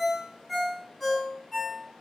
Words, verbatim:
(no speech)